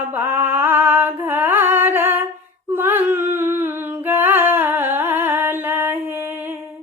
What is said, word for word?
बाघर मंगल है।